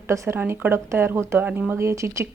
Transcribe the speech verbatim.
घट्टसर आणि कडक तयार होतं आणि मग याची चिक